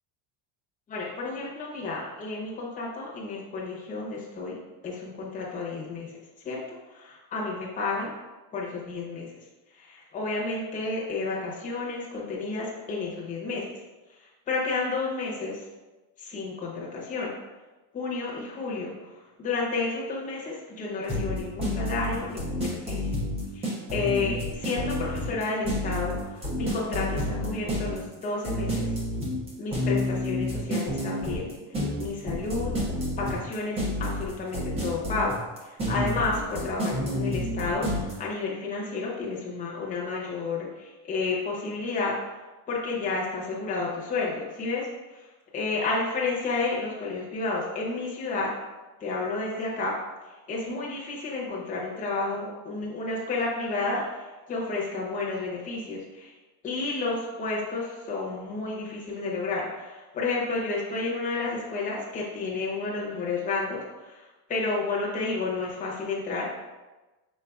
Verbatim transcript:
Bueno, por ejemplo, mira, eh, mi contrato en el colegio donde estoy es un contrato a diez meses, ¿cierto? A mí me pagan por esos diez meses. Obviamente, eh, vacaciones contenidas en esos diez meses. Pero quedan dos meses sin contratación, junio y julio. Durante esos dos meses yo no recibo ningún salario, ningún beneficio. Eh, siendo profesora del Estado, mi contrato está cubierto los doce meses, mis prestaciones sociales también, mi salud, vacaciones, absolutamente todo pago. Además, por trabajar con el Estado a nivel financiero tienes una, una mayor eh, posibilidad porque ya está asegurado tu sueldo, ¿sí ves? Eh, a diferencia de los colegios privados, en mi ciudad, te hablo desde acá, es muy difícil encontrar un trabajo, un- una escuela privada que ofrezca buenos beneficios y los puestos son muy difíciles de lograr. Por ejemplo, yo estoy en una de las escuelas que tiene uno de los mejores rangos, pero bueno, te digo, no es fácil entrar